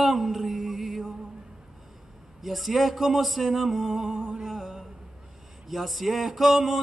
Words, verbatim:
un río, y así es como se enamora, y así es como